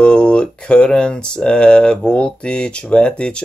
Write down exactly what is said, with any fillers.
current uh, voltage, wattage